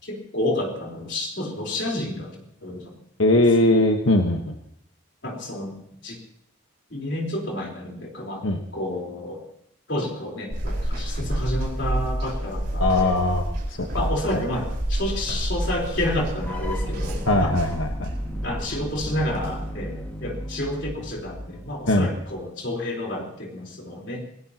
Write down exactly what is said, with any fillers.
結構多かったの。ロシロシア人が多かった。へえ。うんうん。なんかその、じにねんちょっと前になるんで、まあ、うん、こう、当時こうね、施設始まったばっかだったんで、あそうまあ、おそらく、まあ、正直詳細は聞けなかったのであれですけど、はいはいはいはい、仕事しながら、えー、仕事結構してたんで、まあ、おそらくこう、徴兵逃れっていうのはそのね、